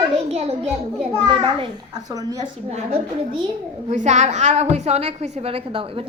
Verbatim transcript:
অনেক হয়েছে, আর আর হয়েছে অনেক হয়েছে, এবার রেখে দাও। এবার